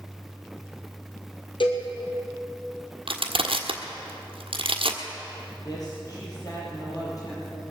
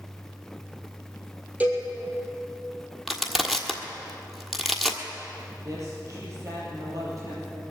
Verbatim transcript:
This G SAT and a lot of times